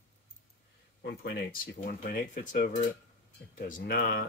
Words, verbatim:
one point eight. See if a one point eight fits over it. It does not.